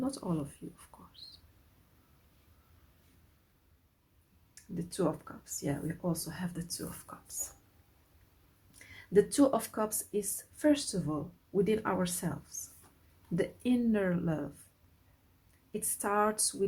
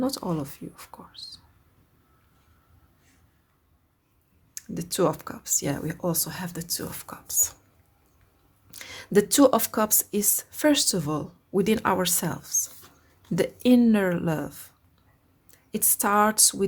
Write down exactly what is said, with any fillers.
Not all of you, of course. The Two of Cups. Yeah, we also have the Two of Cups. The Two of Cups is, first of all, within ourselves. The inner love. It starts with